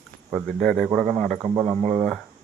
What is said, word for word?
അപ്പോൾ ഇതിൻ്റെ ഇടയിൽ കൂടെ ഒക്കെ നടക്കുമ്പോൾ നമ്മൾ